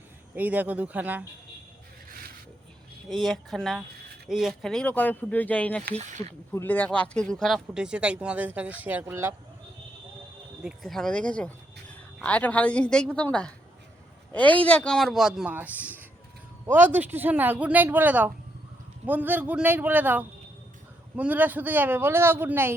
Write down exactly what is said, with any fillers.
এই দেখো দুখানা, এই একখানা, এই একখানা। এগুলো কবে ফুটবে জানি না, ঠিক ফুটলে দেখো আজকে দুখানা ফুটেছে, তাই তোমাদের কাছে শেয়ার করলাম। দেখতে থাকো, দেখেছো? আর একটা ভালো জিনিস দেখবে তোমরা, এই দেখো আমার বদমাস, ও দুষ্টু সোনা, গুড নাইট বলে দাও বন্ধুদের, গুড নাইট বলে দাও, বন্ধুরা শুতে যাবে, বলে দাও গুড নাইট।